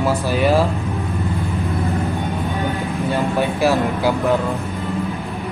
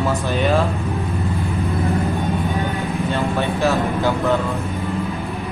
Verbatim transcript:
Nama saya untuk menyampaikan kabar